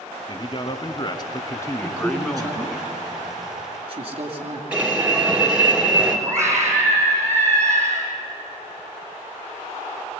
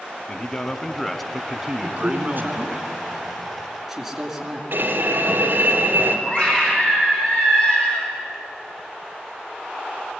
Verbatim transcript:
Then he got up and dressed, but continued very melancholy. She's still silent.